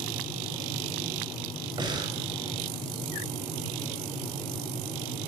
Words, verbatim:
(no speech)